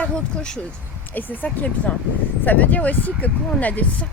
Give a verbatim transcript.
autre chose. Et c'est ça qui est bien. Ça veut dire aussi que quand on a des